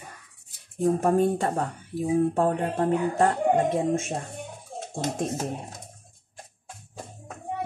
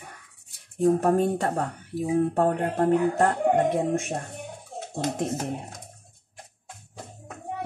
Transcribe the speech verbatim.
yung paminta ba, yung powder paminta, lagyan mo siya konti din.